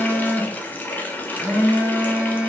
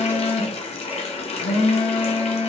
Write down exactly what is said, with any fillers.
(no speech)